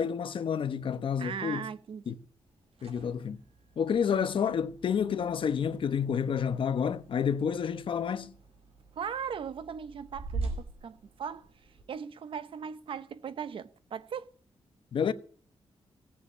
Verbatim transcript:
ido uma semana de cartaz, eu, Ah, putz, entendi. e perdi o dó do filme. Ô, Cris, olha só, eu tenho que dar uma saidinha, porque eu tenho que correr para jantar agora. Aí depois a gente fala mais. Claro, eu vou também jantar, porque eu já tô ficando com fome. E a gente conversa mais tarde, depois da janta. Pode ser? Beleza?